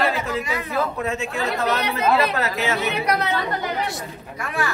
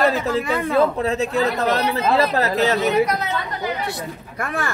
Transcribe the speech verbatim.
Con la intención, por eso te quiero estar dando mentiras para que ella...